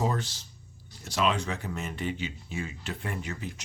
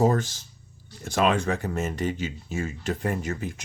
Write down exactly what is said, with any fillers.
Of course, it's always recommended you, you defend your beef